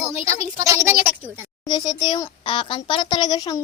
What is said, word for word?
Oh, may toppings pa talaga. Ganyan yung texture. Guys, ito yung akan. Para talaga siyang